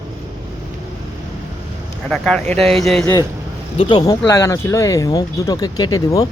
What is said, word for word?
এটা কার এটা এই যে এই যে দুটো হুক লাগানো ছিল, এই হুক দুটোকে কেটে দিব।